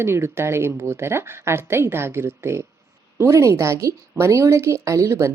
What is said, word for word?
ನೀಡುತ್ತಾಳೆ ಎಂಬುದರ ಅರ್ಥ ಇದಾಗಿರುತ್ತೆ. ಮೂರನೆಯದಾಗಿ, ಮನೆಯೊಳಗೆ ಅಳಿಲು ಬಂದ